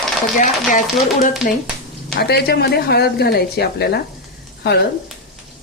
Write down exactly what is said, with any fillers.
सगळ्या गॅसवर उडत नाही. आता याच्यामध्ये हळद घालायची आपल्याला. हळद